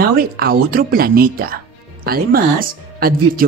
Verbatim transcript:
nave a otro planeta. Además, advirtió